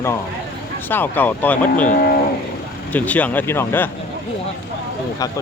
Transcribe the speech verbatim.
น้องเศร้าเก่าต่อยมัดมือจึงเชื่องเลยพี่น้องเด้อหูครับหูครับ